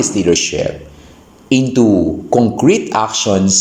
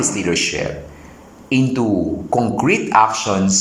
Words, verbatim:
leadership into concrete actions